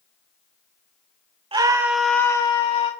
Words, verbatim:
(no speech)